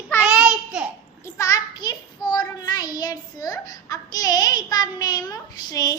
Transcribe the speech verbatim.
ఈ పాపకి ఫోర్ ఉన్న ఇయర్స్ అట్లే ఈ పాప మేము శ్రేష్ఠ